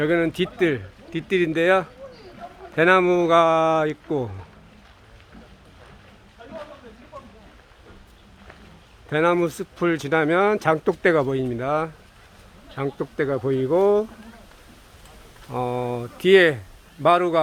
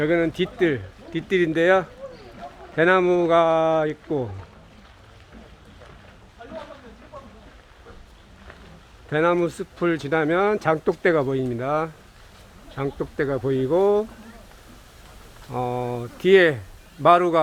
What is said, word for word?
여기는 뒷뜰, 뒷뜰인데요. 대나무가 있고, 대나무 숲을 지나면 장독대가 보입니다. 장독대가 보이고, 어, 뒤에 마루가